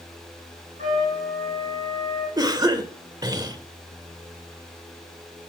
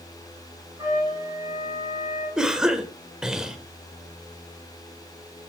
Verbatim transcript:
(no speech)